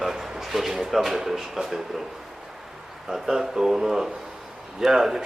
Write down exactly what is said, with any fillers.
Так, ушкоджені каблі, то шукати окремо. А так, то воно, я